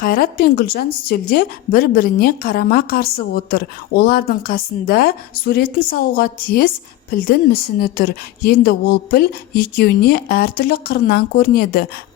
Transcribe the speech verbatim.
Қайрат пен Гүлжан үстелде бір-біріне қарама-қарсы отыр. Олардың қасында суретін салуға тиіс пілдің мүсіні тұр. Енді ол піл екеуіне әртүрлі қырынан көрінеді.